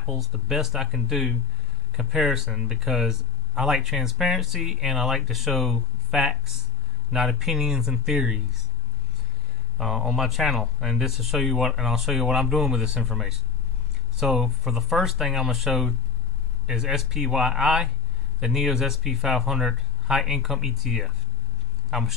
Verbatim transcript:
apples the best I can do comparison, because I like transparency and I like to show facts, not opinions and theories uh, on my channel. And this will show you what, and I'll show you what I'm doing with this information. So for the first thing I'm going to show is S P Y I, the N E O S S P five hundred High Income E T F. I'm